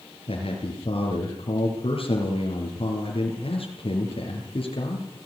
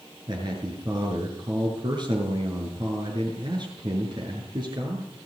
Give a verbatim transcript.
The Happy Father called personally on Pa and asked him to act as God.